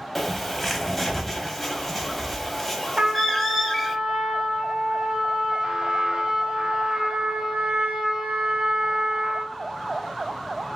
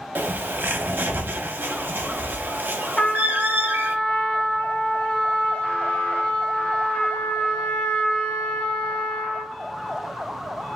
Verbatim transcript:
(no speech)